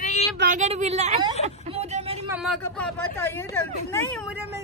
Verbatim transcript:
ये पागल बिल्ला है। मुझे मेरी मम्मा का पापा चाहिए जल्दी। नहीं मुझे